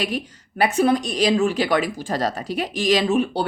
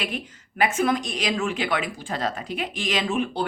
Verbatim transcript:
Maximum E N rule के according पूछा जाता है, ठीक है। E N rule